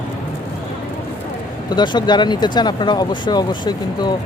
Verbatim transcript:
তো দর্শক যারা নিতে চান আপনারা অবশ্যই অবশ্যই কিন্তু